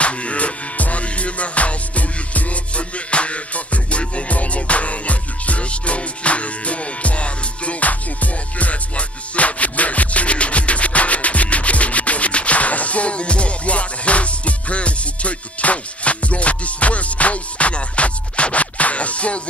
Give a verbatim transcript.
ten. Everybody in the house, throw your dubs in the air and wave them all around like you just don't care. It's worldwide and dope, so punk acts like you savage. Mac ten in the pound, I serve them up like a hearse the pound, so take a toast. Dog, this West Coast, and I, I serve